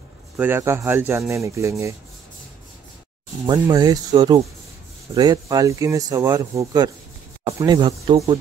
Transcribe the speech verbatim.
प्रजा का हाल जानने निकलेंगे। मनमहेश स्वरूप रैयत पालकी में सवार होकर अपने भक्तों को